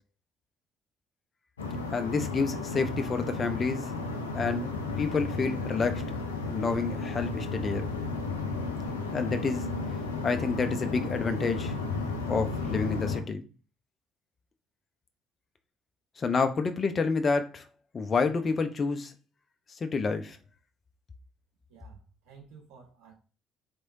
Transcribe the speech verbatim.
And this gives safety for the families, and people feel relaxed knowing help is near. And that is, I think that is a big advantage of living in the city. So now could you please tell me that why do people choose city life? Yeah, thank you for asking.